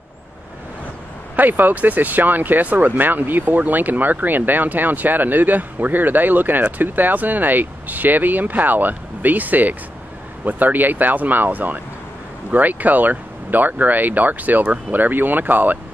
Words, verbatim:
Hey folks, this is Sean Kessler with Mountain View Ford Lincoln Mercury in downtown Chattanooga. We're here today looking at a two thousand eight Chevy Impala V six with thirty-eight thousand miles on it. Great color, dark gray, dark silver, whatever you want to call it.